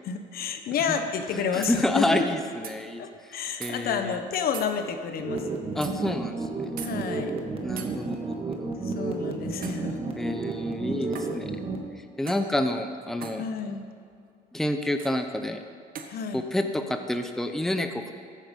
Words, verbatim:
にゃーって言ってくれます。あ、いいっすね、いいっす。あとあの手を舐めてくれます。あ、そうなんですね。はい。なるほど、なるほど。そうなんですよ。えー、いいですね。で、なんかのあの、はい、研究かなんかで、はい、こうペット飼ってる人、犬猫